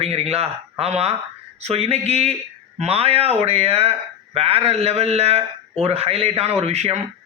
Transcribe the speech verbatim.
அப்படிங்கிறீங்களா? ஆமாம். ஸோ இன்றைக்கி மாயாவுடைய வேறு லெவலில் ஒரு ஹைலைட்டான ஒரு விஷயம்